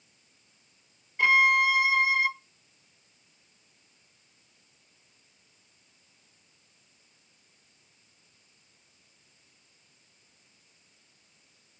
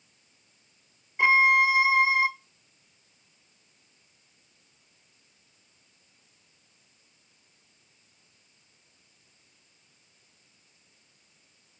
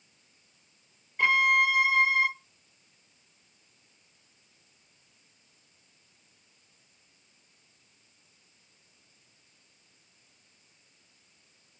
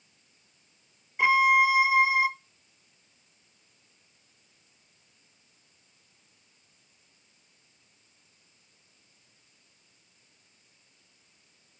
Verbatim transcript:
(no speech)